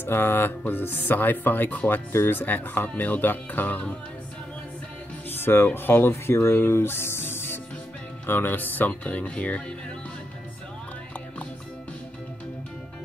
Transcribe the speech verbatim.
uh, what is it, sci-fi collectors at hotmail dot com. So, Hall of Heroes, I don't know, something here.